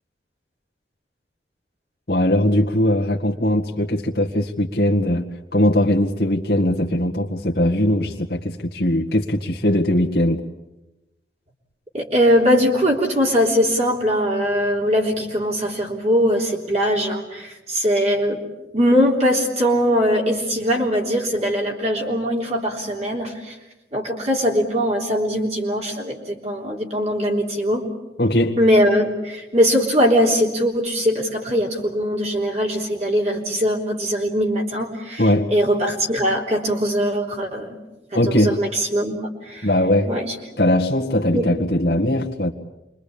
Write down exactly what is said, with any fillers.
Bon, alors du coup, euh, raconte-moi un petit peu qu'est-ce que tu as fait ce week-end, euh, comment t'organises tes week-ends, là ça fait longtemps qu'on s'est pas vu, donc je sais pas qu'est-ce que tu qu'est-ce que tu fais de tes week-ends. Et, bah du coup, écoute, moi c'est assez simple, hein. Euh, là, vu qu'il commence à faire beau, euh, c'est plage, hein. C'est euh, mon passe-temps euh, estival, on va dire, c'est d'aller à la plage au moins une fois par semaine. Donc après, ça dépend, euh, samedi ou dimanche, ça va être dépend- dépendant de la météo. Ok. Mais, euh, mais surtout aller assez tôt, tu sais, parce qu'après, il y a trop de monde. En général, j'essaye d'aller vers dix heures, dix heures trente le matin Ouais. et repartir à quatorze heures, euh, Ok. quatorze heures maximum, quoi. Bah ouais. Ouais. T'as la chance, toi, t'habites à côté de la mer, toi.